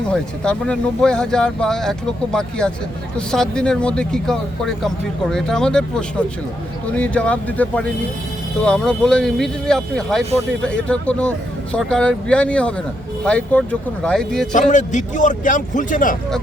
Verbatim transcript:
হয়েছে, তার মানে নব্বই হাজার বা এক লক্ষ বাকি আছে, তো সাত দিনের মধ্যে কী করে কমপ্লিট করবে, এটা আমাদের প্রশ্ন ছিল। তো উনি জবাব দিতে পারেনি। তো আমরা বললাম ইমিডিয়েটলি আপনি হাইকোর্টে, এটা এটা কোনো সরকারের বেআইনি হবে না। হাইকোর্ট যখন রায় দিয়েছে, দ্বিতীয় ক্যাম্প খুলছে না।